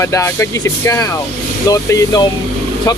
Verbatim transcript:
ธรรมดาก็ยี่สิบเก้าโรตีนมช็อก